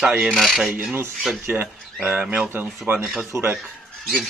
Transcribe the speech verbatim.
czaje na tej nóżce, gdzie miał ten usuwany pasurek, więc